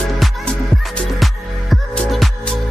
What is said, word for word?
(no speech)